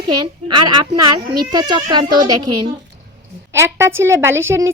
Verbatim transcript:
দেখেন আর আপনার মিথ্যা চক্রান্ত দেখেন। একটা ছেলে বালিশের